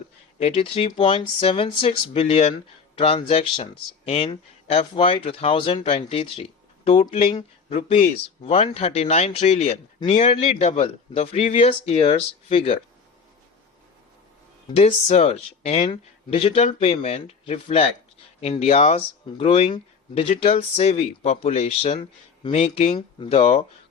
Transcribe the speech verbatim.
eighty-three point seven six billion transactions in F Y two thousand twenty-three, totaling rupees one hundred thirty-nine trillion, nearly double the previous year's figure. This surge in digital payment reflects India's growing digital savvy population, making the